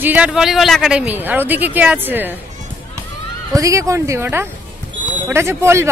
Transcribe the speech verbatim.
Jirat volleyball academy. আর ওদিকে কে আছে? ওদিকে কোন টিম? ওটা ওটা হচ্ছে পোলবা।